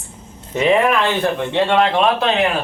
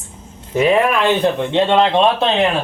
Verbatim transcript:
વેણ આવી છે ભાઈ, બે દોડા ગળો તો વેણ